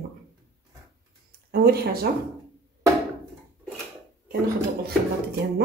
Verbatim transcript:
اول حاجه كناخذوا الخلاط ديالنا